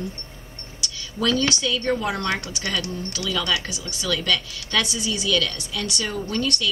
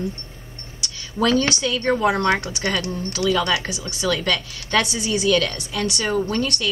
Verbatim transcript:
When you save your watermark, let's go ahead and delete all that because it looks silly, but that's as easy as it is. And so when you save